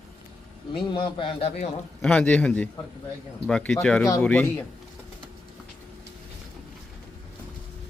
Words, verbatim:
ਮੀਂਹ ਪੈਣ ਦਾ ਵੀ ਹੁਣ ਹਾਂਜੀ ਹਾਂਜੀ ਫਰਕ ਪੈ ਗਿਆ ਬਾਕੀ ਚਾਰੂ ਪੂਰੀ